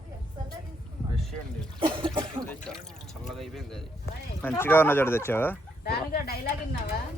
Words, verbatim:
మంచిగా ఉన్న చోట తెచ్చావా?